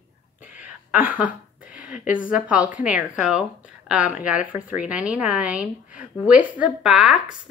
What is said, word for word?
Uh, this is a Paul Konerko. Um, I got it for three ninety-nine. With the box,